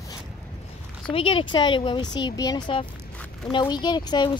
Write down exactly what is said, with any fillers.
So we get excited when we see B N S F. No, we get excited